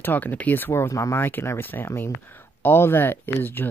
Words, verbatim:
talking to P S four with my mic and everything. I mean, all that is just